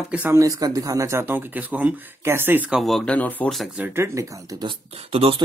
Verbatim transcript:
आपके सामने इसका दिखाना चाहता हूं कि किसको हम कैसे इसका वर्क डन और फोर्स एक्सर्टेड निकालते हैं। तो दोस्तों